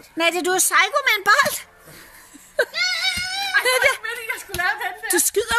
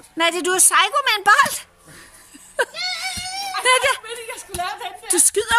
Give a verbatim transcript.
Nadia, du er psycho med en bold. Nadia, du skyder